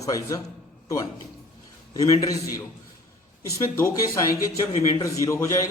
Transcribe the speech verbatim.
Five जा twenty, reminder is zero. इसमें दो केस आएंगे जब रिमाइंडर जीरो हो जाएगा